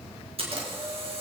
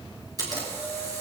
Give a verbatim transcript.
(no speech)